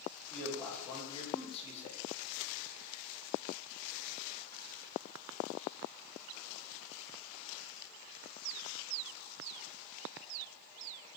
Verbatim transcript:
You have lost one of your boots, you say.